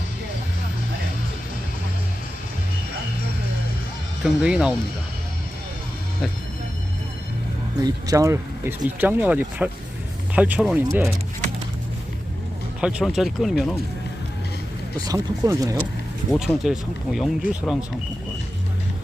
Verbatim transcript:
등등이 나옵니다. 네. 입장을 입장료가 지금 팔천 원인데 팔천 원짜리 끊으면은 상품권을 주네요. 오천 원짜리 상품권, 영주 서랑 상품권.